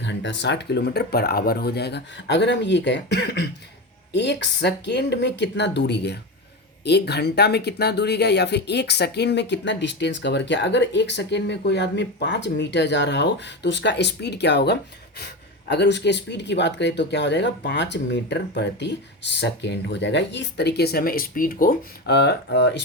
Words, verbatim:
घंटा साठ kilometre per hour हो जाएगा। अगर हम ये कहें एक सेकेंड में कितना दूरी गया, एक घंटा में कितना दूरी गया या फिर एक सेकेंड में कितना डिस्टेंस कवर किया। अगर एक सेकेंड में कोई आदमी पाँच मीटर जा रहा हो तो उसका स्पीड क्या होगा, अगर उसके स्पीड की बात करें तो क्या हो जाएगा, पाँच मीटर प्रति सेकेंड हो जाएगा। इस तरीके से हमें स्पीड को आ, आ,